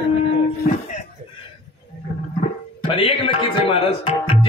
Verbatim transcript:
पण एक नक्कीच आहे महाराज.